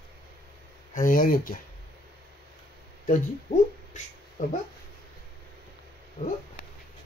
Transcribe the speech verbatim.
Allez, ok. T'as dit, oups, en bas. Voilà.